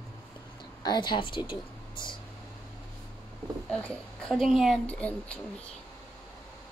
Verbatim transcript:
I'd have to do it. Okay, cutting hand in three.